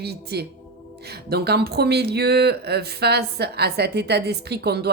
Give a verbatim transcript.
Donc en premier lieu, euh, face à cet état d'esprit qu'on doit